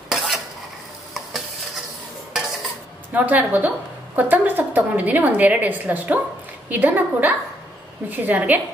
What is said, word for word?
ನೋಡ್ತಾ ಇರ್ಬೋದು ಕೊತ್ತಂಬರಿ ಸೊಪ್ಪು ತಗೊಂಡಿದ್ದೀನಿ ಒಂದೆರಡು ಎಸಲಷ್ಟು. ಇದನ್ನ ಕೂಡ ಮಿಕ್ಸಿ ಜಾರ್ಗೆ